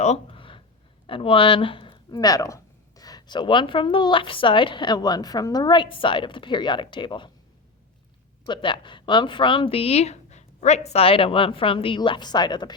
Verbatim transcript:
and one metal. So one from the left side and one from the right side of the periodic table. Flip that. One from the right side and one from the left side of the